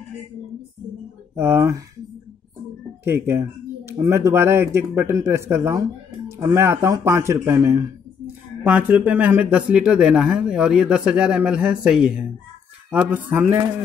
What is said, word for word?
ठीक है, अब मैं दोबारा एग्जिट बटन प्रेस कर रहा हूँ। अब मैं आता हूँ पाँच रुपये में। पाँच रुपये में हमें दस लीटर देना है और ये दस हज़ार एम एल है, सही है। अब हमने